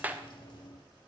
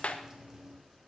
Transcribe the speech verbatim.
(no speech)